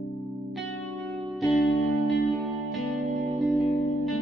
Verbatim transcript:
(no speech)